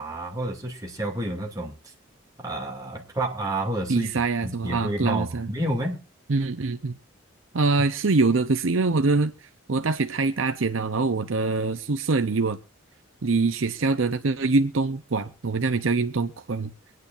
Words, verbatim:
啊，或者是学校会有那种啊、club 啊，或者是比赛啊什么啊，也会那种，是没有咩？嗯嗯嗯。呃，是有的，可是因为我的我大学太大间了，然后我的宿舍离我离学校的那个运动馆，我们那边叫运动馆，